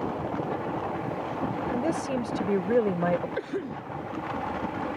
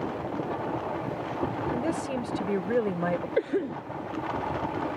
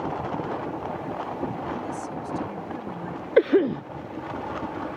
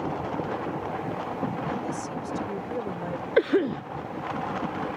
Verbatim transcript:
And this seems to be really my